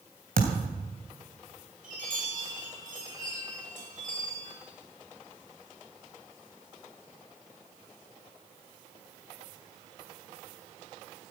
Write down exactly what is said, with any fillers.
(no speech)